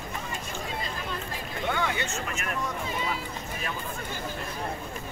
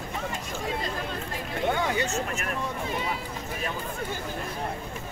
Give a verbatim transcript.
Да, есть еще просто молодцы.